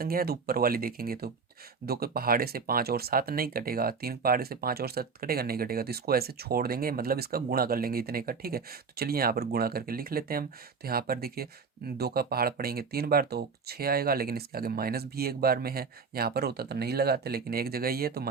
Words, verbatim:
संख्या है तो ऊपर वाली देखेंगे तो दो के पहाड़े से पाँच और सात नहीं कटेगा, तीन पहाड़े से पाँच और सात कटेगा नहीं कटेगा, तो इसको ऐसे छोड़ देंगे, मतलब इसका गुणा कर लेंगे इतने का, ठीक है। तो चलिए यहाँ पर गुणा करके लिख लेते हैं हम। तो यहाँ पर देखिए दो का पहाड़ पड़ेंगे तीन बार तो छः आएगा, लेकिन इसके आगे माइनस भी एक बार में है, यहाँ पर होता तो नहीं लगाते, लेकिन एक जगह ही है तो